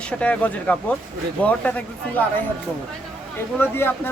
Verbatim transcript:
একশো টাকা গজের কাপড়, বহরটা থাকবে ফুল আড়াই হাত বহর। এগুলো দিয়ে আপনার